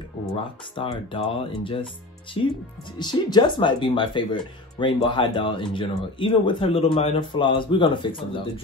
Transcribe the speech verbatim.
rock star doll, and just she she just might be my favorite Rainbow High doll in general. Even with her little minor flaws, we're gonna fix them though.